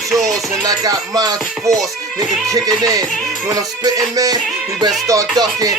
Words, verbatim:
yours when I got mine to force. Nigga kicking in. When I'm spitting, man, you better start ducking.